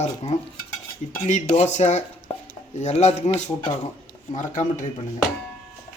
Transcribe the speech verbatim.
இருக்கும். இட்லி, தோசை எல்லாத்துக்குமே சூட் ஆகும். மறக்காமல் ட்ரை பண்ணுங்கள்.